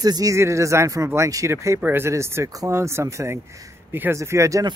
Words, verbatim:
It's as easy to design from a blank sheet of paper as it is to clone something, because if you identify